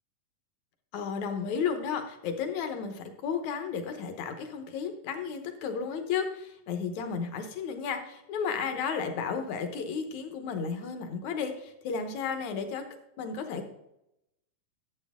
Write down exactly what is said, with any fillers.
Ờ, đồng ý luôn đó. Vậy tính ra là mình phải cố gắng để có thể tạo cái không khí lắng nghe tích cực luôn ấy chứ. Vậy thì cho mình hỏi xíu nữa nha, nếu mà ai đó lại bảo vệ cái ý kiến của mình lại hơi mạnh quá đi, thì làm sao nè để cho mình có thể